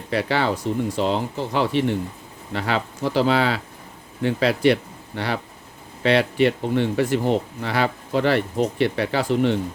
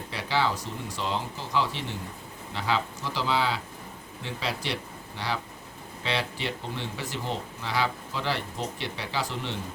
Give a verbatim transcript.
แปดเก้า ศูนย์ หนึ่ง สองก็เข้าที่หนึ่งนะครับงวดต่อมาหนึ่งแปดเจ็ดนะครับแปดเจ็ดหกหนึ่งเป็นสิบหกนะครับก็ได้หกเจ็ดแปดเก้าศูนย์หนึ่ง